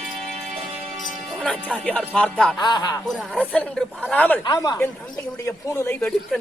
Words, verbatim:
பார்த்தார் ஒரு அரசன் என்று பாராமல் என் தந்தையுடைய பூணூலை வெடிக்க